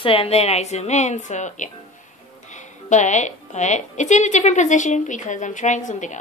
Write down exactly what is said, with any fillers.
and then I zoom in, so yeah. But, but, it's in a different position because I'm trying something else.